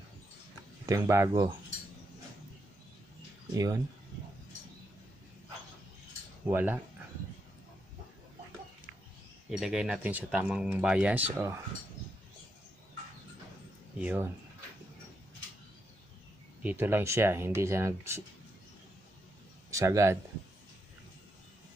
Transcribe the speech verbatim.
Ito yung bago. Yun. Wala. Ilagay natin sa tamang bias. Oh. Yun. Dito lang siya. Hindi siya nagsagad.